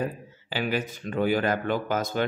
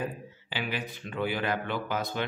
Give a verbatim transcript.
engage draw your app lock password